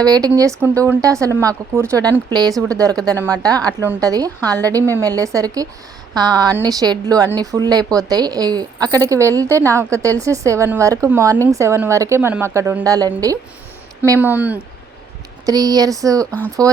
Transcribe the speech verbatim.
Waiting చేసుకుంటూ ఉంటే అసలు మాకు కూర్చోడానికి ప్లేస్ కూడా దొరకదనమాట, అట్లా ఉంటుంది. ఆల్రెడీ మేము వెళ్ళేసరికి అన్ని షెడ్లు అన్నీ ఫుల్ అయిపోతాయి. అక్కడికి వెళ్తే నాకు తెలిసి సెవెన్ వరకు మార్నింగ్ సెవెన్ వరకే మనం అక్కడ ఉండాలండి. మేము త్రీ ఇయర్స్ ఫోర్